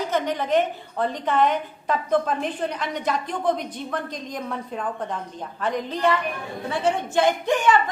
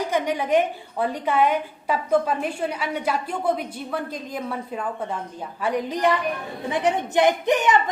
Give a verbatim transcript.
करने लगे और लिखा है तब तो परमेश्वर ने अन्य जातियों को भी जीवन के लिए मन फिराव का दान दिया। हालेलुया। तो मैं कह रही हूँ जैसे आप